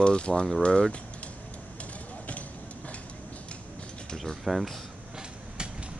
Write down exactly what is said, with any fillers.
along the road. There's our fence.